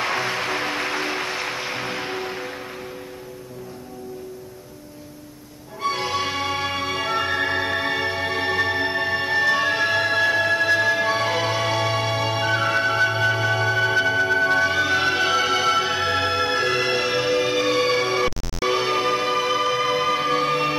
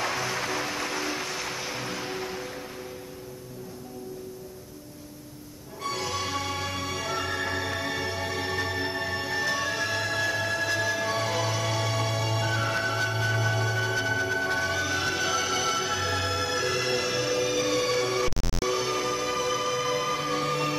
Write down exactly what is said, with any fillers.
(no speech)